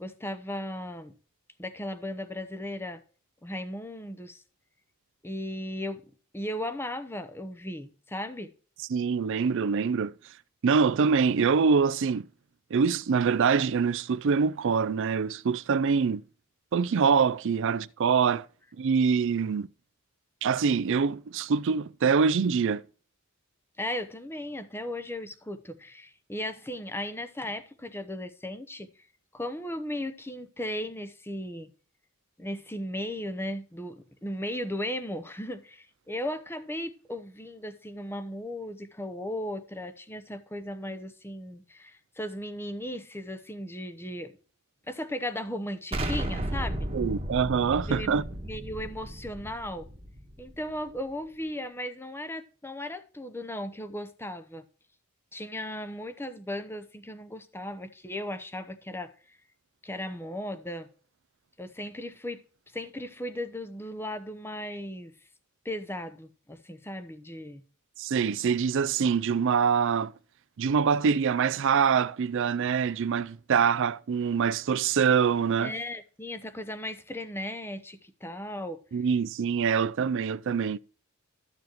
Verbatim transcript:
Gostava daquela banda brasileira, o Raimundos, e eu, e eu amava ouvir, sabe? Sim, lembro, lembro. Não, eu também. Eu, assim, eu, es- na verdade, eu não escuto emo-core, né? Eu escuto também punk rock, hardcore, e, assim, eu escuto até hoje em dia. É, eu também, até hoje eu escuto. E assim, aí nessa época de adolescente, como eu meio que entrei nesse nesse meio, né, do no meio do emo, eu acabei ouvindo assim uma música ou outra, tinha essa coisa mais assim, essas meninices assim de, de essa pegada romantiquinha, sabe? Aham. Meio, meio emocional. Então eu, eu ouvia, mas não era não era tudo não que eu gostava. Tinha muitas bandas assim que eu não gostava, que eu achava que era que era moda. Eu sempre fui sempre fui do, do, do lado mais pesado, assim, sabe? De Sei, você diz assim, de uma de uma bateria mais rápida, né? De uma guitarra com mais distorção, né? é, sim, essa coisa mais frenética e tal. Sim, sim, é, eu também, eu também.